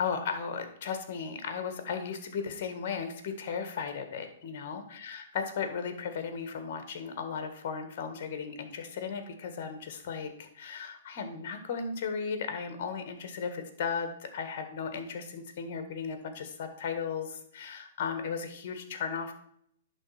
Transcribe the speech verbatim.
Oh, oh, trust me, I was I used to be the same way, I used to be terrified of it, you know? That's what really prevented me from watching a lot of foreign films or getting interested in it because I'm just like, "I am not going to read, I am only interested if it's dubbed, I have no interest in sitting here reading a bunch of subtitles." Um, it was a huge turn off